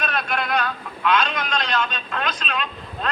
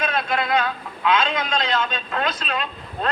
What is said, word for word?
దగ్గరగా ఆరు వందల యాభై పోస్టులు